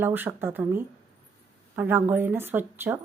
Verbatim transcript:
लावू शकता तुम्ही, पण रांगोळीने स्वच्छ